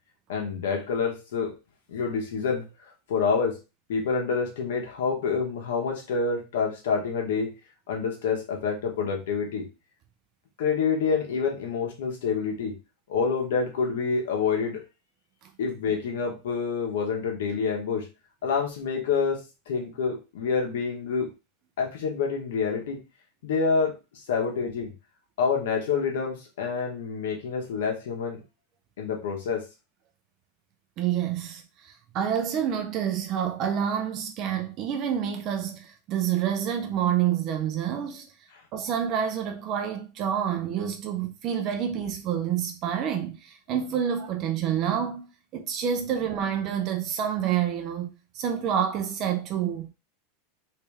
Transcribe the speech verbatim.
and that colors uh, your decision for hours. People underestimate how um, how much uh, ta- starting a day under stress affect a productivity, creativity, and even emotional stability. All of that could be avoided if waking up uh, wasn't a daily ambush. Alarms make us think uh, we are being uh, efficient, but in reality, they are sabotaging our natural rhythms and making us less human in the process. Yes, I also notice how alarms can even make us these resent mornings themselves. A sunrise or a quiet dawn used to feel very peaceful, inspiring, and full of potential. Now, it's just a reminder that somewhere, you know, some clock is set to